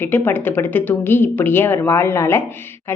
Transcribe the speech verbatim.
விட்டு படுத்து படுத்து தூங்கி இப்படியே அவர் வாழ்நாளை